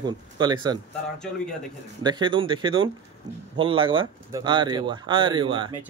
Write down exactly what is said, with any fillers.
দেখুন কালেকশন তার আঁচল भी क्या देखे देखे दूं देखे दूं भल लागबा अरे वाह अरे वाह